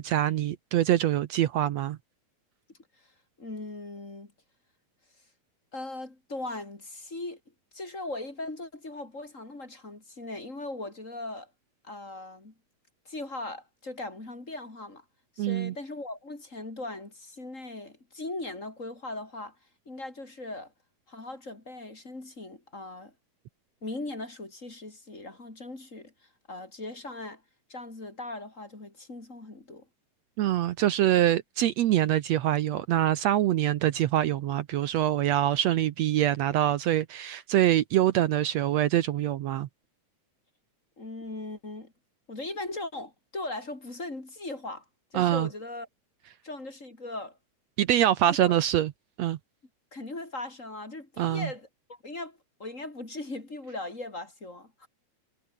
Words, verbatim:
家，你对这种有计划吗？嗯，呃，短期其实我一般做计划不会想那么长期内，因为我觉得呃，计划就赶不上变化嘛。所以，嗯但是我目前短期内今年的规划的话，应该就是好好准备申请呃明年的暑期实习，然后争取呃直接上岸，这样子大二的话就会轻松很多。嗯，就是近一年的计划有，那三五年的计划有吗？比如说我要顺利毕业，拿到最最优等的学位，这种有吗？嗯，我觉得一般这种对我来说不算计划，就是我嗯，觉得这种就是一个一定要发生的事。嗯肯定会发生啊，就是毕嗯。业，我应该我应该不至于毕不了业吧？希望。